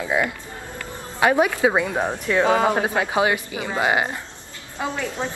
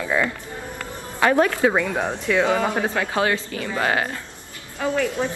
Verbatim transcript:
longer. I like the rainbow too. Oh, not that it's my color scheme, but. Oh wait, what's